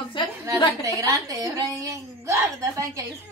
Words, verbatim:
La integrante es bien gorda, ¿saben qué?